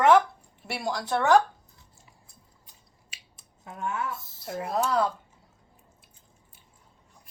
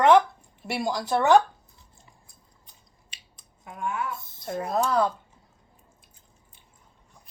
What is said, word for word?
Sarap? Sabi mo, ang sarap? Sarap. Sarap.